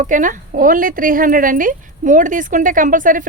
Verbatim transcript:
ఓకేనా, only three hundred అండి. మూడు తీసుకుంటే కంపల్సరీ